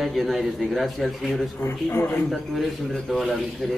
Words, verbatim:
Llena eres de gracia, el Señor es contigo, bendita tú eres entre todas las mujeres,